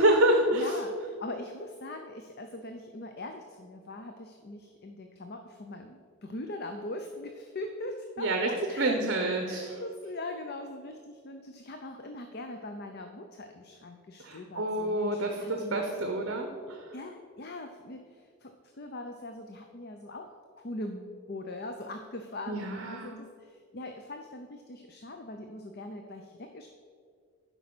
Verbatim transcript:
Ja, aber ich muss sagen, ich also, wenn ich immer ehrlich zu mir war, habe ich mich in den Klamotten von meinen Brüdern am wohlsten gefühlt. Ja, richtig Vintage. Ja, genau, so richtig vintage. Ich habe auch immer gerne bei meiner Mutter im Schrank gestöbert, so: Oh, „Mensch, das was ist hat das die noch Beste, so?“ oder? Ja, ja, f f früher war das ja so, die hatten ja so auch coole Mode, ja, so abgefahren. Also, Ja. das ja, fand ich dann richtig schade, weil die immer so gerne gleich weggesch